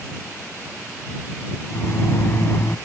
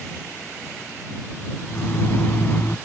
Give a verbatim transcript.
(no speech)